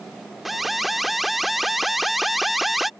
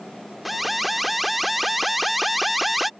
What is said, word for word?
(no speech)